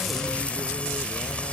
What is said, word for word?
(no speech)